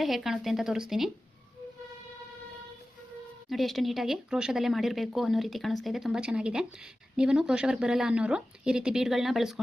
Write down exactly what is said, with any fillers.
ಹೇಗೆ ಕಾಣುತ್ತೆ ಅಂತ ತೋರಿಸ್ತೀನಿ ನೋಡಿ. ಎಷ್ಟು ನೀಟಾಗಿ ಕ್ರೋಶದಲ್ಲೇ ಮಾಡಿರಬೇಕು ಅನ್ನೋ ರೀತಿ ಕಾಣಿಸ್ತಾ ಇದೆ. ತುಂಬ ಚೆನ್ನಾಗಿದೆ. ನೀವೂ ಕ್ರೋಶ ವರ್ಕ್ ಬರಲ್ಲ ಅನ್ನೋರು ಈ ರೀತಿ ಬೀಡ್ಗಳನ್ನ ಬಳಸ್ಕೊಂಡು